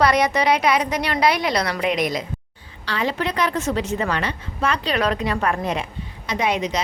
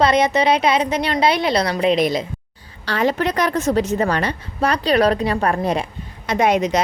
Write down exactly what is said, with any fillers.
പറയാത്തവരായിട്ട് ആരും തന്നെ ഉണ്ടായില്ലല്ലോ നമ്മുടെ ഇടയിൽ. ആലപ്പുഴക്കാർക്ക് സുപരിചിതമാണ്, ബാക്കിയുള്ളവർക്ക് ഞാൻ പറഞ്ഞുതരാം. അതായത്